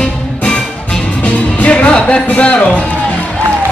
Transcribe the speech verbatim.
Give it up, that's the battle.